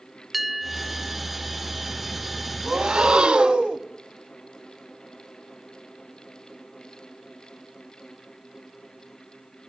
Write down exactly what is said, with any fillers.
(no speech)